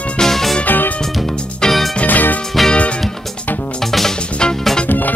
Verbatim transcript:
(no speech)